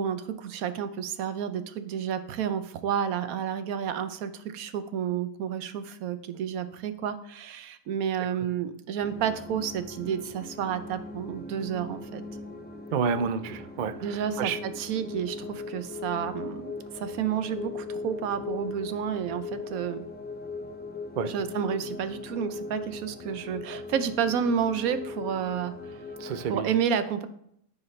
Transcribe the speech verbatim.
Un truc où chacun peut se servir des trucs déjà prêts en froid, à la à la rigueur, il y a un seul truc chaud qu'on qu'on réchauffe, heu, qui est déjà prêt, quoi. Mais, D'accord. hem, j'aime pas trop cette idée de s'asseoir à table pendant deux heures, en fait. Ouais, moi non plus, ouais. Déjà, Ouais, ça je fatigue et je trouve que ça, mmh, ça fait manger beaucoup trop par rapport aux besoins et en fait, heu, ouais, je ça me réussit pas du tout, donc c'est pas quelque chose que je en fait, j'ai pas besoin de manger pour, heu, pour aimer sociabiliser. la compa